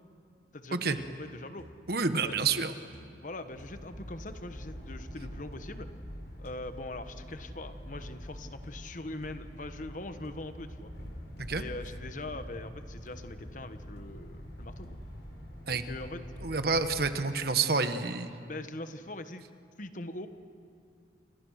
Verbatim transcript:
T'as déjà Ok. vu des bouteilles de javelot. Oui, bah bien sûr. Voilà, bah, je jette un peu comme ça, tu vois, j'essaie de jeter le plus long possible. Euh, bon, alors, je te cache pas, moi j'ai une force un peu surhumaine. Enfin, je, vraiment, je me vends un peu, tu vois. Ok. Et euh, j'ai déjà, bah, en fait, j'ai déjà assommé quelqu'un avec le, le marteau. Avec... Que, en fait, oui, après, tellement que tu lances fort, il. Bah, je le lance fort et c'est plus il tombe haut.